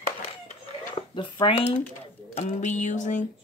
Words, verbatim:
The frame I'm going to be using